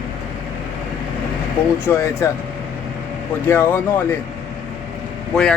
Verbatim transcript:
Получається по діагоналі. Бо як